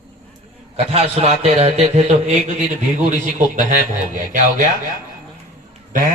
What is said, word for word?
कथा सुनाते रहते थे तो एक दिन भीगू ऋषि को वहम हो गया। क्या हो गया?